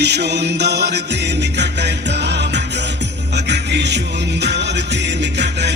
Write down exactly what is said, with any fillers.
সুন্দর দিন কাটাইতাম আগে, কি সুন্দর দিন কাটাই